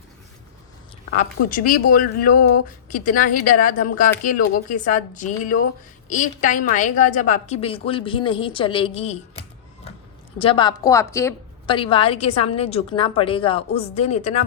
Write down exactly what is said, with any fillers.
आप कुछ भी बोल लो, कितना ही डरा धमका के लोगों के साथ जी लो, एक टाइम आएगा जब आपकी बिल्कुल भी नहीं चलेगी, जब आपको आपके परिवार के सामने झुकना पड़ेगा। उस दिन इतना